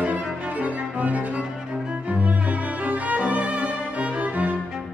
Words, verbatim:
(no speech)